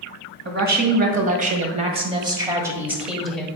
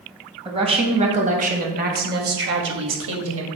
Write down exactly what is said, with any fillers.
A rushing recollection of Maxineff's tragedies came to him